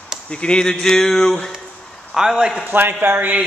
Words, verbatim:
You can either do, I like the plank variation.